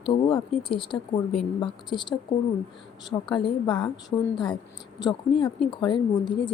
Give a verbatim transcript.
তবু আপনি চেষ্টা করবেন বা চেষ্টা করুন সকালে বা সন্ধ্যায় যখনই আপনি ঘরের মন্দিরে